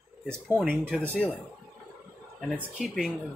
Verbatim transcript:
is pointing to the ceiling. And it's keeping